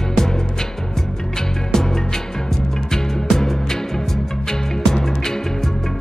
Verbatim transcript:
(no speech)